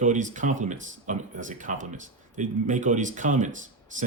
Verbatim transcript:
all these compliments. I mean, I say compliments. They make all these comments